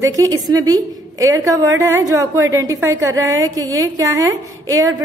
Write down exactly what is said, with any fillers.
देखिए इसमें भी एयर का वर्ड है जो आपको आइडेंटिफाई कर रहा है कि ये क्या है, एयर